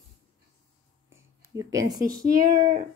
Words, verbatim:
You can see here